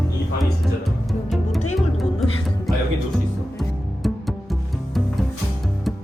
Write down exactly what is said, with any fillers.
이 방이 진짜다. 여기 뭐 테이블도 못 놓겠는데. 아 여기 놓을 수 있어.